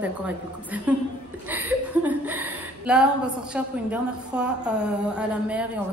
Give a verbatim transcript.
D'accord avec le cocktail. Là, on va sortir pour une dernière fois euh, à la mer et on va